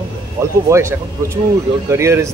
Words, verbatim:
অল্প বয়স, এখন প্রচুর ওর ক্যারিয়ার ইজ